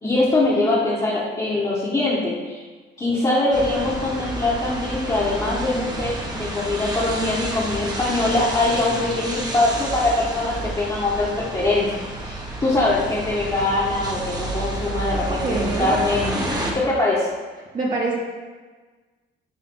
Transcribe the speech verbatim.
Y esto me lleva a pensar en lo siguiente. Quizá deberíamos contemplar también que además de buffet de comida colombiana y comida española, haya un pequeño espacio para personas que tengan otras preferencias. Tú sabes, gente vegana o que no consuma de repente carne. ¿Qué te parece? Me parece